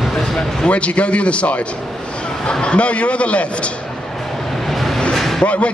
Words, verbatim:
Where'd you go? The other side? No, your other left. Right, where